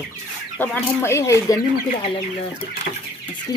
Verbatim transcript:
طبعا هم ايه هيتجننوا كده على المسكين